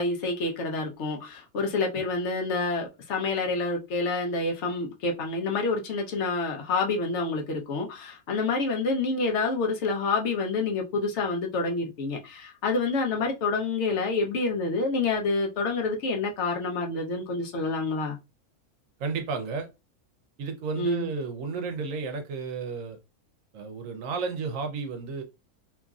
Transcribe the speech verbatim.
இசை கேட்கிறதா இருக்கும். ஒரு சில பேர் வந்து இந்த சமையல் அறையில இருக்கையில இந்த எஃப்எம் கேட்பாங்க. இந்த மாரி ஒரு சின்ன சின்ன ஹாபி வந்து அவங்களுக்கு இருக்கும். அந்த மாரி வந்து நீங்க ஏதாவது ஒரு சில ஹாபி வந்து நீங்க புதுசா வந்து தொடங்கியிருப்பீங்க. அது வந்து அந்த மாரி தொடங்கையில எப்படி இருந்தது? நீங்க அது தொடங்குறதுக்கு என்ன காரணமா இருந்ததுன்னு கொஞ்சம் சொல்லலாங்களா? கண்டிப்பாங்க. இதுக்கு வந்து ம். ஒன்று, ரெண்டு இல்ல. எனக்கு அ ஒரு நான்கு, ஐந்து ஹாபி வந்து